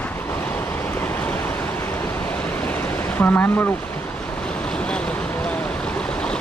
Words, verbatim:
Pengalaman baru.